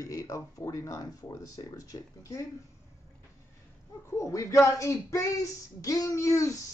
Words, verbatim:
eight of forty-nine for the Sabres, Jake McCabe. Oh, cool. We've got a base game used